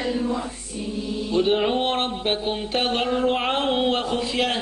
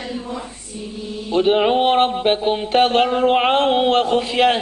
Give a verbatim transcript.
ادعوا ربكم تضرعا وخفية